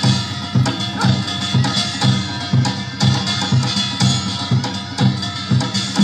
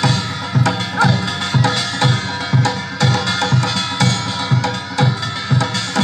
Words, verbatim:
(no speech)